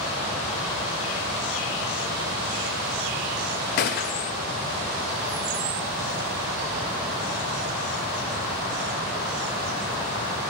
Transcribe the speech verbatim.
(no speech)